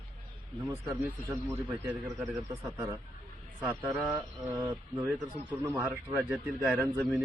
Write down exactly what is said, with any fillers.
नमस्कार, मी सुशांत मोरे, माहिती अधिकार कार्यकर्ता, सातारा. सातारा नव्हे तर संपूर्ण महाराष्ट्र राज्यातील गायरान जमिनी